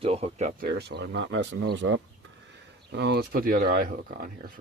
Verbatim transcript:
still hooked up there, so I'm not messing those up. Oh, let's put the other eye hook on here